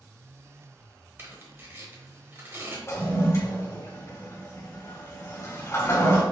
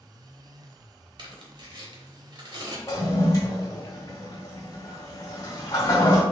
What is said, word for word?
(no speech)